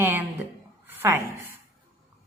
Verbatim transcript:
and five.